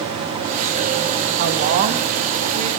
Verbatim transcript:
How long?